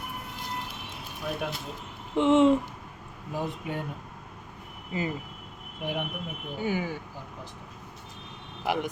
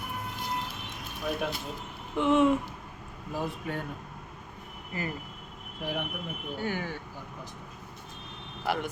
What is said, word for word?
White అంచు, blouse plain, చీర అంతా మీకు వర్క్ వస్తుంది. వాళ్ళు